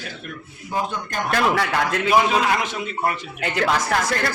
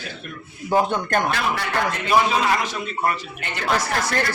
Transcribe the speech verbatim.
দশ জন কেন? দশ জন আনুষঙ্গিক খরচ